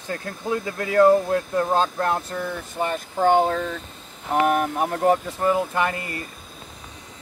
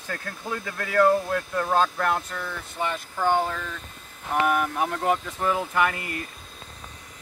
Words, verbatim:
To conclude the video with the rock bouncer slash crawler, um, I'm going to go up this little tiny